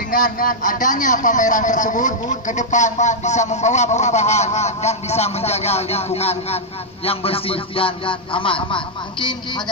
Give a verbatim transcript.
Dengan adanya pameran tersebut, ke depan bisa membawa perubahan dan bisa menjaga lingkungan yang bersih dan aman. Mungkin hanya